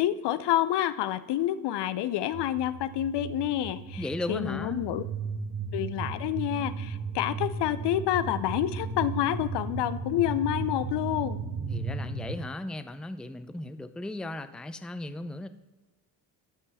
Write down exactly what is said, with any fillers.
tiếng phổ thông á, hoặc là tiếng nước ngoài để dễ hòa nhập vào tiếng Việt nè. Vậy luôn Khi á mà hả? ngôn ngữ truyền lại đó nha, cả cách giao tiếp á, và bản sắc văn hóa của cộng đồng cũng dần mai một luôn. Thì ra là như vậy hả? Nghe bạn nói vậy mình cũng hiểu được lý do là tại sao nhiều ngôn ngữ